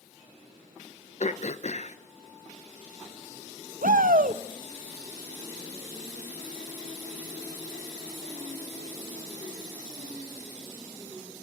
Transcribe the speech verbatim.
(no speech)